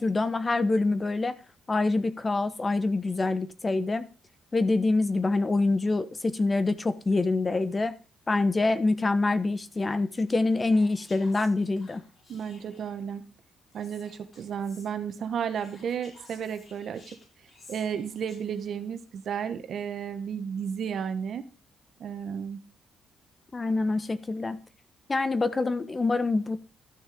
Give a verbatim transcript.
sürdü ama her bölümü böyle ayrı bir kaos, ayrı bir güzellikteydi. Ve dediğimiz gibi hani oyuncu seçimleri de çok yerindeydi. Bence mükemmel bir işti yani. Türkiye'nin en iyi işlerinden biriydi. Bence de öyle. Bence de çok güzeldi. Ben mesela hala bile severek böyle açıp e, izleyebileceğimiz güzel e, bir dizi yani. E, Aynen o şekilde. Yani bakalım umarım bu